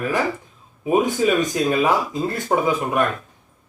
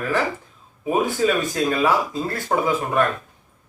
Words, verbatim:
ஏன்னா ஒரு சில விஷயங்கள்லாம் இங்கிலீஷ் படத்தில் சொல்கிறாங்க.